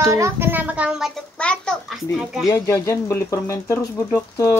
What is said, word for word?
Dokter, kenapa kamu batuk-batuk? Astaga. Dia jajan beli permen terus, Bu Dokter.